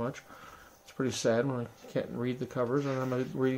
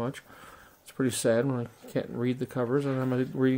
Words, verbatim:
much. It's pretty sad when I can't read the covers and I'm reading